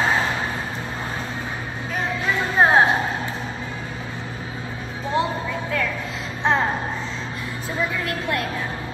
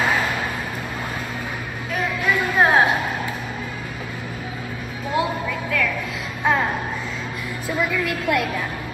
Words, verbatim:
There's like a ball right there. Uh, so we're going to be playing that.